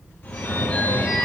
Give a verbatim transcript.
(no speech)